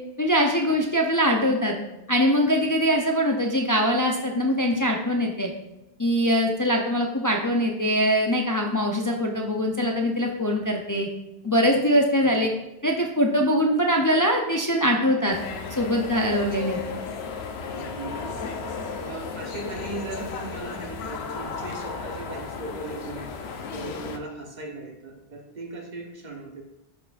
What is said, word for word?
म्हणजे अशा गोष्टी आपल्याला आठवतात आणि मग कधी-कधी असं पण होतं, जे गावाला असतात ना, मग त्यांची आठवण येते, की अ, चला आता मला खूप आठवण येते, अ, नाही का, हा मावशीचा फोटो बघून, चला आता मी तिला फोन करते. बरेच दिवस नाही झाले. म्हणजे ते फोटो बघून पण आपल्याला ते क्षण आठवतात, सोबत घालवलेले. हां. अ, असे काही जर का मला माहिती आहे, की तुमचे स्वतःचे काही फोटो वगैरे, ज्यावर तुम्हाला हसायला येतं, तर ते कसे क्षण होते?